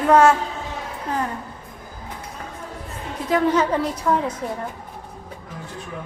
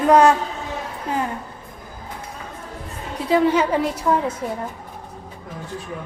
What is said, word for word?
Well, no. You don't have any toilet here, though. No, just right.